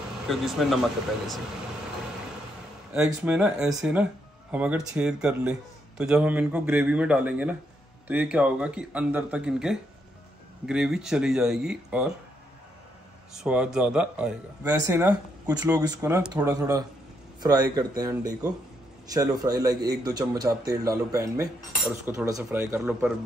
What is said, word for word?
क्योंकि इसमें नमक है पहले से। एग्स में ना ऐसे ना हम अगर छेद कर ले तो जब हम इनको ग्रेवी में डालेंगे ना तो ये क्या होगा कि अंदर तक इनके ग्रेवी चली जाएगी और स्वाद ज़्यादा आएगा। वैसे ना कुछ लोग इसको ना थोड़ा थोड़ा फ्राई करते हैं अंडे को, शैलो फ्राई, लाइक एक दो चम्मच आप तेल डालो पैन में और उसको थोड़ा सा फ्राई कर लो, पर